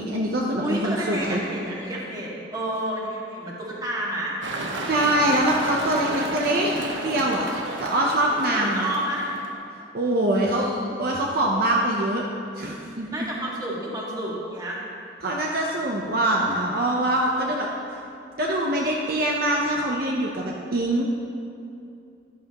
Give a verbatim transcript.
อันนี้ก็คือแบบอุ๊ยเป็นคนสวยเออเหมือนตุ๊กตานะใช่แล้วแบบเขาตัวเล็กๆตัวเล็กเดียวอ่ะแต่อ้อชอบนางโอ้ยเขาโอ้ยเขาผอมมากเลยเยอะน่าจะความสูงมีความสูงเนี่ยเขาน่าจะสูงกว่าอ้อว่าก็ดูแบบก็ดูไม่ได้เตี้ยมากที่เขายืนอยู่กับแบบอิง